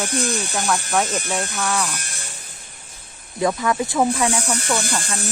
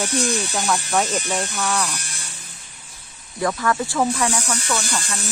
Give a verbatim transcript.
ที่จังหวัดร้อยเอ็ดเลยค่ะเดี๋ยวพาไปชมภายในคอนโซลของคันนี้